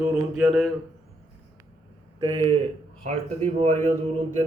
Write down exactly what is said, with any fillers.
ਦੂਰ ਹੁੰਦੀਆਂ ਨੇ ਤੇ ਹਾਰਟ ਦੀ ਬਿਮਾਰੀਆਂ ਦੂਰ ਹੁੰਦੀਆਂ